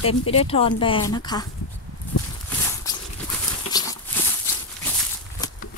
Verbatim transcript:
เต็มไปด้วยทรอนแบร์นะคะ